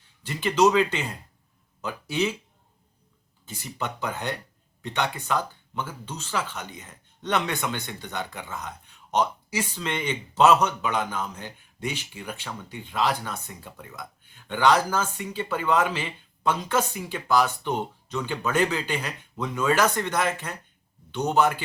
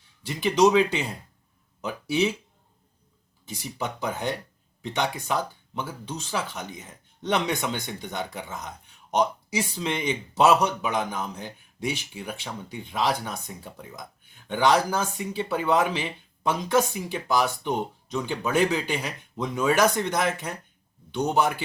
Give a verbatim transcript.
जिनके दो बेटे हैं और एक किसी पद पर है पिता के साथ, मगर दूसरा खाली है, लंबे समय से इंतजार कर रहा है। और इसमें एक बहुत बड़ा नाम है देश के रक्षा मंत्री राजनाथ सिंह का परिवार। राजनाथ सिंह के परिवार में पंकज सिंह के पास तो जो उनके बड़े बेटे हैं वो नोएडा से विधायक हैं, दो बार के